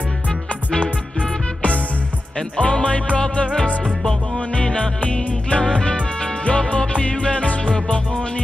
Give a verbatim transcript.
And all my brothers were born in England, your parents were born in